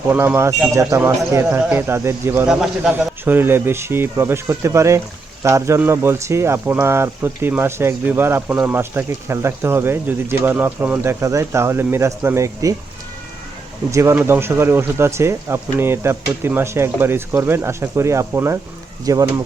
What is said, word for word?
পোনা মাছ, জেতা মাছ খেয়ে থাকে তাদের জীবাণু শরীরে বেশি প্রবেশ করতে পারে। তার জন্য বলছি আপনার প্রতি মাসে এক দুইবার আপনার মাছটাকে খেয়াল রাখতে হবে। যদি জীবাণু আক্রমণ দেখা যায় তাহলে মিরাজ নামে একটি জীবাণু ধ্বংসকারী ওষুধ আছে, আপনি এটা প্রতি মাসে একবার ইউজ করবেন। আশা করি আপনার জীবাণু